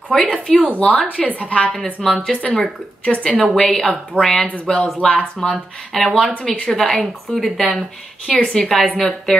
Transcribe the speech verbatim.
Quite a few launches have happened this month, just in just in the way of brands as well as last month, and I wanted to make sure that I included them here so you guys know that they're